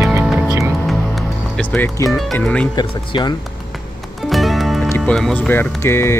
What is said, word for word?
próximo. Estoy aquí en una intersección. Aquí podemos ver que